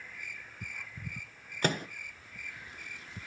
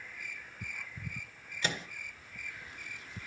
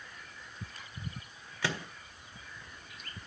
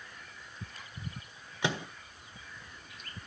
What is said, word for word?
(no speech)